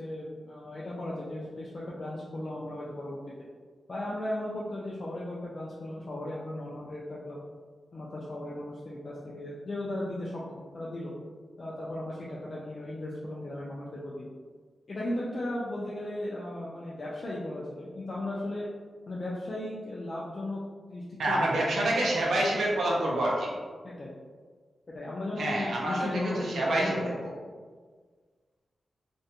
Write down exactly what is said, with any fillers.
এটা করা যায় যে বেশ কয়েকটা ব্রাঞ্চ করলাম আমরা হয়তো পরবর্তীতে, বা আমরা এমন করতে যে শহরে কয়েকটা ব্রাঞ্চ করলাম, শহরে আমরা নর্মাল রেট রাখলাম, অর্থাৎ শহরের মানুষদের কাছ থেকে যেগুলো তারা দিতে সক্ষম তারা দিল, তারপর আমরা সেই টাকাটা নিয়ে ইনভেস্ট করলাম গ্রামের মানুষদের প্রতি। এটা কিন্তু একটা বলতে গেলে মানে ব্যবসায়ী বলা চলে, কিন্তু আমরা আসলে মানে ব্যবসায়িক লাভজনক আমরা ব্যবসাটাকে সেবা হিসেবে প্রদান করবো আর কি। এটাই এটাই আমরা হ্যাঁ আমরা সেটাকে হচ্ছে সেবা হিসেবে